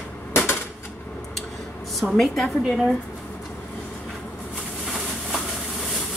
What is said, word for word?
So make that for dinner.